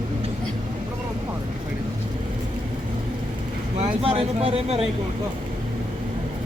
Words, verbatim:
Parang parang meron ko.